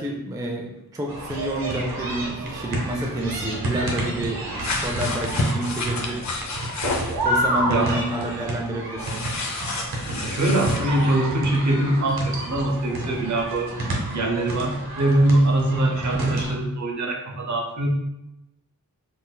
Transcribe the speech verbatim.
çok seni yormayacak bir kişilik masa tenisi, ileride gibi sporlar başlayıp çekebilir. O zaman değerlendirmelerle değerlendirebilirsin. Şöyle aslında çalıştığım şirketin alt katında masa tenisi bir lavabo yerleri var ve bunun ara sıra arkadaşlarımızla oynayarak kafa dağıtıyorum.